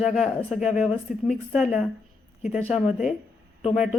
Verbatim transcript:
ज्या सगळ्या व्यवस्थित मिक्स झाल्या की त्याच्यामध्ये टोमॅटो